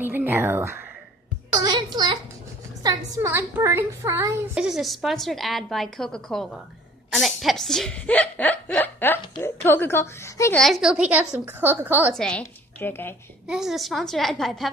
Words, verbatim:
don't even know. Two minutes left. Starting to smell like burning fries. This is a sponsored ad by Coca-Cola. I meant Pepsi. Coca-Cola. Hey guys, go pick up some Coca-Cola today. J K. This is a sponsored ad by Pepsi.